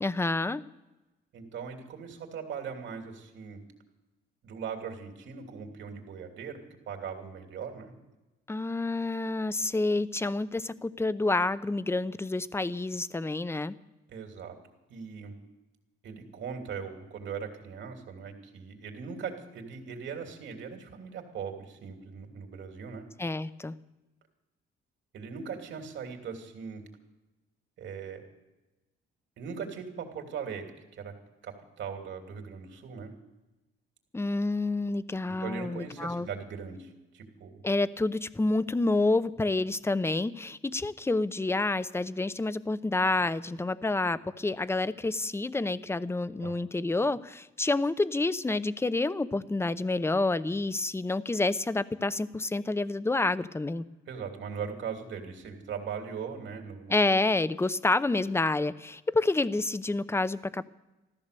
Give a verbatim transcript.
Aham. Então ele começou a trabalhar mais, assim, do lado argentino como peão de boiadeiro, porque pagavam melhor, né. Ah, sei, tinha muito dessa cultura do agro migrando entre os dois países também, né. Exato. E ele conta, eu quando eu era criança, não é, que ele nunca ti ele ele era assim, ele era de família pobre, simples, no no Brasil, né. Certo. Ele nunca tinha saído assim, eh, ele nunca tinha ido para Porto Alegre, que era a capital da do Rio Grande do Sul, né. Hum, Então ele não legal, conhecia legal. cidade grande, tipo Era tudo, tipo, muito novo pra eles também. E tinha aquilo de: "Ah, cidade grande tem mais oportunidade, então vai pra lá", porque a galera crescida, né, e criada no no Aham. interior, tinha muito disso, né, de querer uma oportunidade melhor ali, se não quisesse se adaptar cem por cento ali à vida do agro também. Exato, mas não era o caso dele, ele sempre trabalhou, né, no É, ele gostava mesmo da área. E por que que ele decidiu, no caso, pra cap